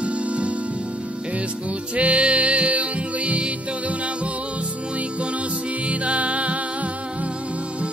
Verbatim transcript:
Escuché un grito de una voz muy conocida.